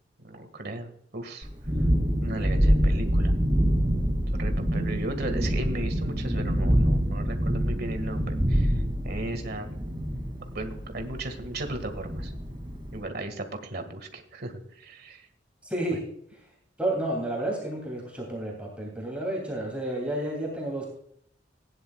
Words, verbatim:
Corea, uff, una elegancia de película. Torre de Papel y otras, es que me he visto muchas, pero no, no, no recuerdo muy bien el nombre. Esa, bueno, hay muchas, muchas plataformas. Igual ahí está para que la busque. Sí. To- No, no, la verdad es que nunca había escuchado Torre de Papel, pero la voy a echar. O sea, ya, ya, ya tengo dos